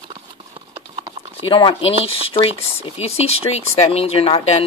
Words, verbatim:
So you don't want any streaks. If you see streaks, that means you're not done